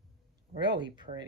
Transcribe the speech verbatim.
Really pretty.